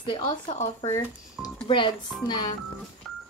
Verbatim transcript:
They also offer breads na